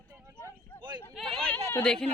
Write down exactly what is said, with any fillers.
তো দেখে